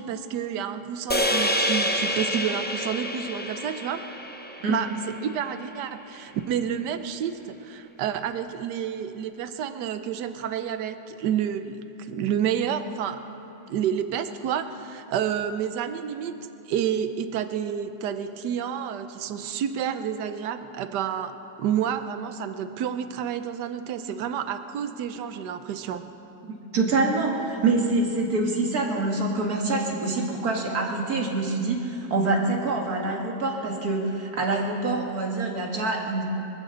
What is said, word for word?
parce qu'il y a un coussin qui, qui, qui, parce qu'il donne un coussin de plus ou un comme ça, tu vois, bah, c'est hyper agréable. Mais le même shift euh, avec les, les personnes que j'aime travailler avec, le, le meilleur, enfin, les, les best, quoi, euh, mes amis limite, et t'as des, t'as des clients euh, qui sont super désagréables, eh ben, moi, vraiment, ça me donne plus envie de travailler dans un hôtel. C'est vraiment à cause des gens, j'ai l'impression. Totalement. Mais c'était aussi ça dans le centre commercial. C'est aussi pourquoi j'ai arrêté. Et je me suis dit, on va, tu sais quoi, on va à l'aéroport parce que à l'aéroport, on va dire, il y a déjà une